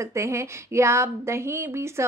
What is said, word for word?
सकते हैं या आप दही भी सर्व